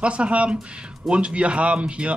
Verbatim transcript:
Wasser haben und wir haben hier